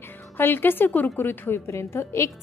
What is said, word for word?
हलकेसे कुरकुरीत होईपर्यंत एक